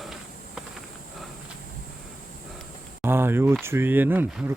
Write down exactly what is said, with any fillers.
아, 요 주위에는